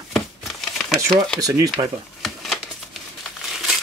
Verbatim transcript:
That's right, it's a newspaper.